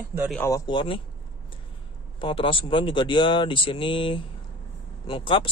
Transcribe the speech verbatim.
dari awal keluar nih. Pengaturan semburan juga dia di sini lengkap